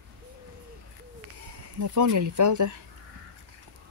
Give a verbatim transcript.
My phone nearly fell there.